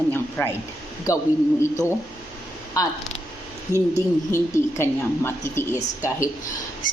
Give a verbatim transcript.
kanyang pride. Gawin mo ito at hinding-hindi kanyang matitiis kahit